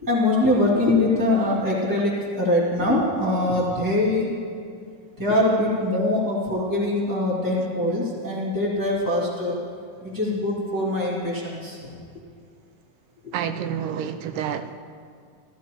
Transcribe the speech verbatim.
I'm mostly working with uh, acrylic right now. Uh, they they are a bit more uh, forgiving uh, than oils, and they dry faster, which is good for my patience. I can relate to that.